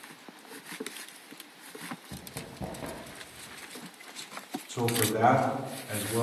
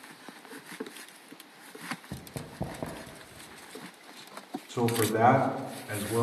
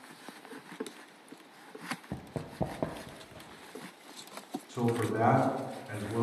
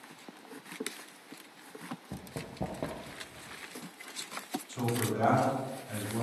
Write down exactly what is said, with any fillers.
So for that as well.